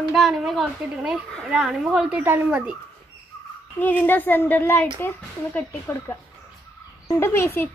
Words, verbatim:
രണ്ടാണിമ കൊളുത്തിട്ടിങ്ങനെ ഒരാണിമ കൊളുത്തിട്ടാലും മതി. ഇനി ഇതിൻ്റെ സെൻറ്ററിലായിട്ട് ഒന്ന് കെട്ടിക്കൊടുക്കുക. രണ്ട് പീസ്